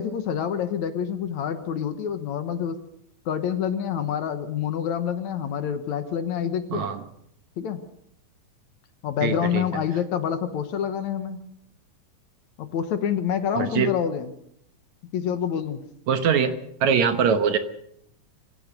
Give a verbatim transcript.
ऐसी कुछ सजावट, ऐसी डेकोरेशन कुछ हार्ड थोड़ी होती है, बस नॉर्मल से बस कर्टेन्स लगने हैं, हमारा मोनोग्राम लगना है, हमारे फ्लैग्स लगने हैं आइजैक पे। हाँ ठीक है। और ठीक है बैकग्राउंड में हम ठीक है। आइजैक का बड़ा सा पोस्टर लगाने हैं हमें। और पोस्टर प्रिंट मैं कराऊँ, तुम बच्चे कराओगे, किसी और को बोल दूँ? पोस्टर ये, अरे यहाँ पर हो जाए।